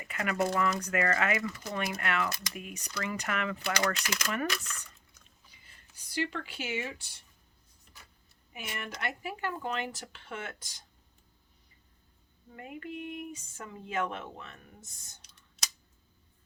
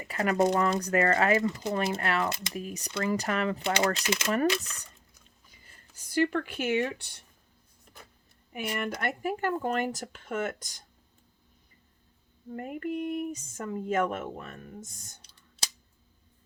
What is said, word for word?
kind of belongs there. I'm pulling out the Springtime Flower Sequins. Super cute. And I think I'm going to put maybe some yellow ones.